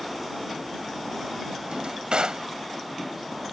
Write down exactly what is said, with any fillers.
(no speech)